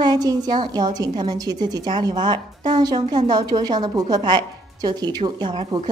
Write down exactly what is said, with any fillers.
后来静香邀请他们去自己家里玩，大雄看到桌上的扑克牌，就提出要玩扑克。